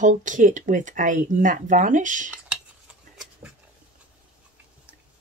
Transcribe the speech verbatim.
whole kit with a matte varnish.